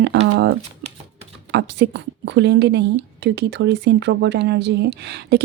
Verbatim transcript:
आपसे घुलेंगे नहीं क्योंकि थोड़ी सी इंट्रोवर्ट एनर्जी है, लेकिन